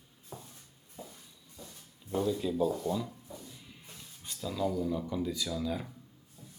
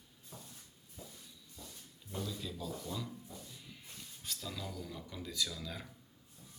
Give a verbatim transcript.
великий балкон, встановлено кондиціонер.